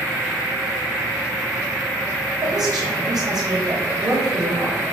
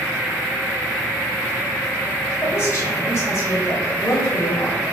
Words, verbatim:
But this challenge has made work in